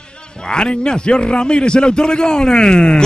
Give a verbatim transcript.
Juan Ignacio Ramírez, el autor de gol.